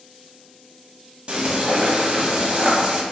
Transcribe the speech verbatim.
(no speech)